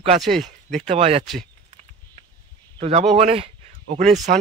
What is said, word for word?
কাছেই দেখতে পাওয়া যাচ্ছে। তো যাবো ওখানে, ওখানে